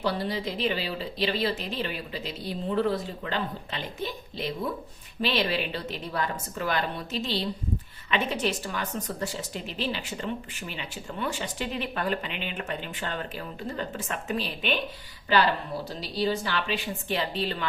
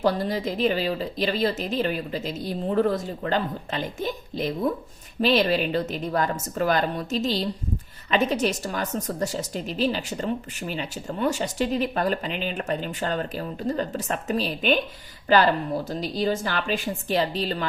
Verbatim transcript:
పంతొమ్మిదో తేదీ ఇరవై ఒకటో ఇరవయో తేదీ ఇరవై ఒకటో తేదీ ఈ మూడు రోజులు కూడా ముహూర్తాలు అయితే లేవు. మే ఇరవై రెండవ తేదీ వారం శుక్రవారము, తిథి అధిక జ్యేష్ఠ మాసం శుద్ధ షష్ఠి తిథి, నక్షత్రము పుష్యమి నక్షత్రము. షష్ఠి తిథి పగలు పన్నెండు గంటల పది నిమిషాల వరకే ఉంటుంది. తదుపరి సప్తమి అయితే ప్రారంభమవుతుంది. ఈ రోజున ఆపరేషన్స్కి అద్దీలు